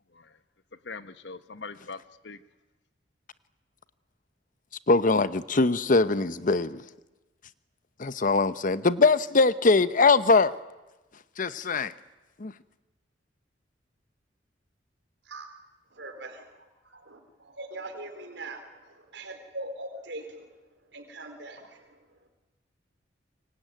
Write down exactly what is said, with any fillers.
It's a family show. Somebody's about to speak. Spoken like a true seventies baby. That's all I'm saying. The best decade ever. Just saying. Everybody. Can y'all hear me now? I had to go update and come back.